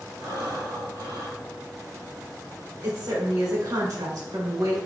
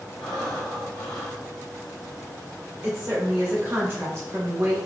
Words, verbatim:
It certainly is a contrast from way